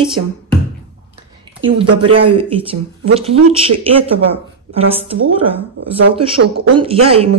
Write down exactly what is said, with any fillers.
этим и удобряю этим. Вот лучше этого раствора золотой шелк, он, я им